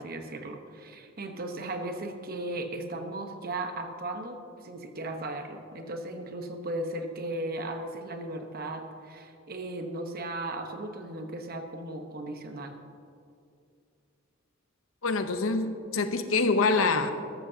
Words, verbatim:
así decirlo. Entonces hay veces que estamos ya actuando sin siquiera saberlo. Entonces incluso puede ser que a veces la libertad eh, no sea absoluta, sino que sea como condicional. Bueno, entonces sentís que es igual a